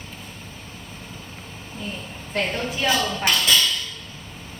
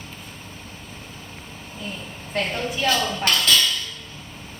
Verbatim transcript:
นี่ใส่เต้าเจี้ยวลงไป